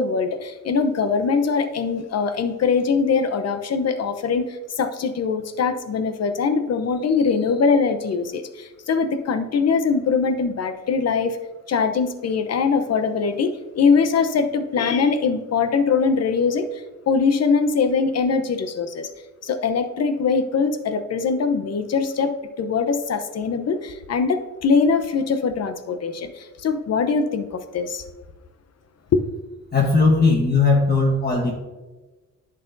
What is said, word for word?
world. You know, governments are en- uh, encouraging their adoption by offering substitutes, tax benefits, and promoting renewable energy usage. So with the continuous improvement in battery life, charging speed, and affordability, EVs are set to play an important role in reducing pollution and saving energy resources. So electric vehicles represent a major step toward a sustainable and a cleaner future for transportation. So what do you think of this? Absolutely, you have told all the